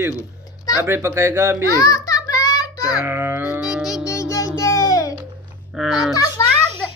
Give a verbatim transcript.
Amigo, tá. Abre aí pra carregar, amigo. Ah, tá aberto. Tá. Tá travado.